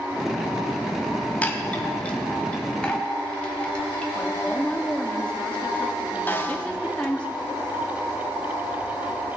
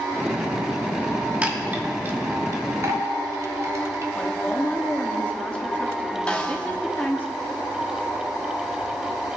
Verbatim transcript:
Well, warm morning, International Trust Day. This is the time